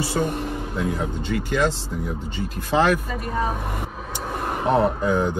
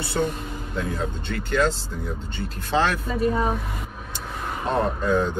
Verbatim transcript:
Then you have the G T S, then you have the G T five. Bloody hell. Oh, uh, the